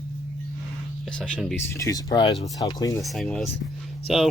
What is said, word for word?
Guess I shouldn't be too surprised with how clean this thing was. So